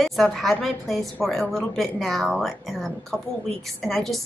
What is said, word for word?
So I've had my place for a little bit now, um, a couple weeks, and I just